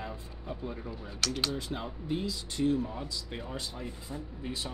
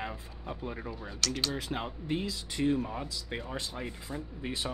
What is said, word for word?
have uploaded over at Thingiverse. Now, these two mods, they are slightly different. These